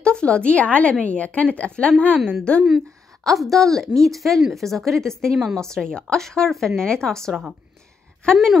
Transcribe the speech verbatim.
الطفلة دي عالمية، كانت أفلامها من ضمن أفضل مئة فيلم في ذاكرة السينما المصرية، أشهر فنانات عصرها. خمنوا